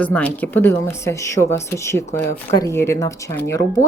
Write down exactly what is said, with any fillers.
Знайки, подивимося, що вас очікує в кар'єрі, навчанні, роботі.